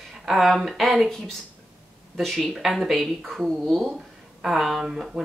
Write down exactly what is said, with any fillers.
Um, and it keeps the sheep and the baby cool um, when